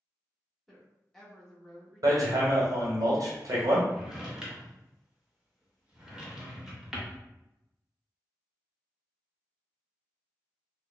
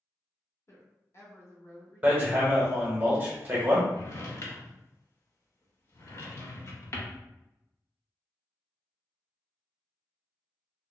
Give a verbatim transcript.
Sledgehammer on mulch. Take one.